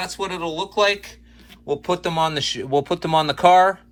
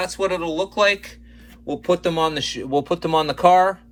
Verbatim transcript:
That's what it'll look like. We'll put them on the sh we'll put them on the car.